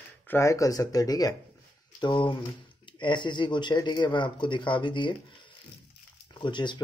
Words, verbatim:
Try कर सकते हैं, ठीक है। तो ऐसी सी कुछ है, ठीक है, मैं आपको दिखा भी दिए कुछ इस